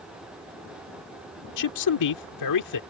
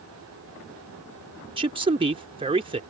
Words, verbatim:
Chip some beef very thin.